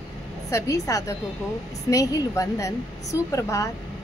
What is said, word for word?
सभी साधकों को स्नेहिल वंदन, सुप्रभात।